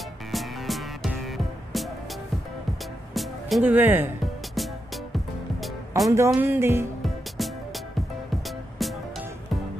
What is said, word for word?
근데 왜 아무 데가 없는데?